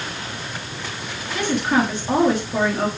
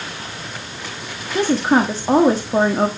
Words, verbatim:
Missus Crump is always poring over